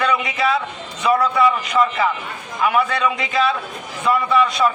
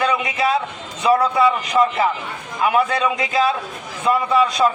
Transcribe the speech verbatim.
অঙ্গীকার জনতার সরকার, আমাদের অঙ্গীকার জনতার সরকার।